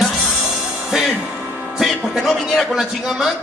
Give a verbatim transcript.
Sí, sí, porque no viniera con la chingamán.